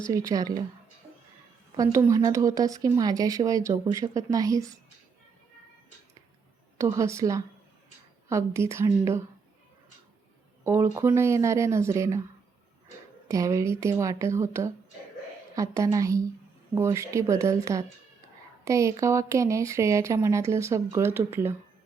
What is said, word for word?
विचारलं, पण तू म्हणत होतास की माझ्याशिवाय जगू शकत नाहीस. तो हसला, अगदी थंड, ओळखू न येणाऱ्या नजरेनं. त्यावेळी ते वाटत होतं, आता नाही, गोष्टी बदलतात. त्या एका वाक्याने श्रेयाच्या मनातलं सगळं तुटलं.